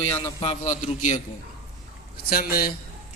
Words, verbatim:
Jana Pawła drugiego. Chcemy